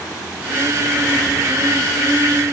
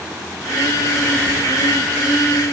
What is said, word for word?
(no speech)